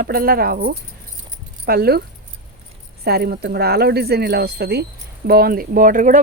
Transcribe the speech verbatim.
అప్పుడల్లా రావు. పళ్ళు శారీ మొత్తం కూడా ఆల్ ఓవర్ డిజైన్ ఇలా వస్తుంది. బాగుంది. బార్డర్ కూడా